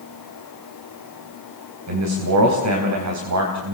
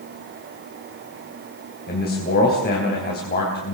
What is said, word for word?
And this moral stamina has marked